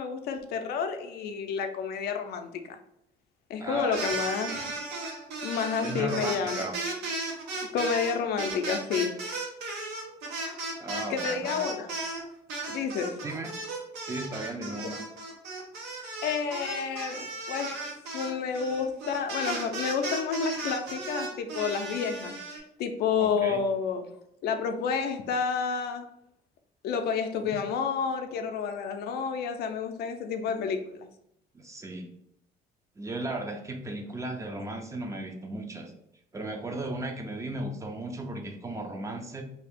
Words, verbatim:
Me gusta el terror y la comedia romántica. Es como ah. lo que más, más así me llama. Comedia romántica, sí. Ah, que te diga una. Dices. Dime. Sí, está bien, dime una. Eh, pues me gusta, bueno, me gustan más las clásicas, tipo las viejas. Tipo okay. La Propuesta, Loco y Estúpido Amor, Quiero robarme a la novia, o sea, me gustan ese tipo de películas. Sí. Yo la verdad es que películas de romance no me he visto muchas, pero me acuerdo de una que me vi y me gustó mucho porque es como romance